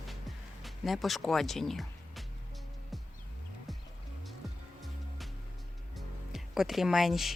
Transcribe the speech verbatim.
не пошкоджені. Котрі менші